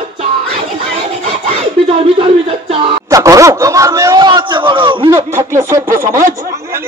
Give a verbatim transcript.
বিচার বিচার বিচার করো। তোমার মেয়েও আছে বড়। নীরব থাকলে সভ্য সমাজ